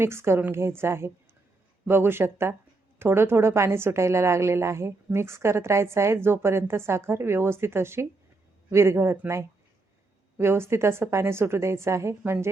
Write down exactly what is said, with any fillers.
Mix करून घ्यायचं आहे। बघू शकता थोडं थोडं पाणी सुटायला लागलेलं आहे। मिक्स करत राहायचं आहे जोपर्यंत साखर व्यवस्थित अशी विरघळत नाही। व्यवस्थित असं पाणी सुटू द्यायचं आहे, म्हणजे